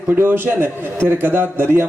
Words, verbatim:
પડ્યો હશે ને ત્યારે કદાચ દરિયા